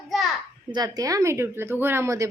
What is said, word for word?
जाते हा मी ड्युटीला, तू घरामध्ये